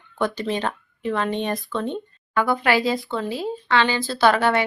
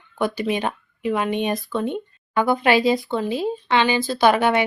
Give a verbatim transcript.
కొత్తిమీర ఇవన్నీ వేసుకొని బాగా ఫ్రై చేసుకోండి. ఆనియన్స్ త్వరగా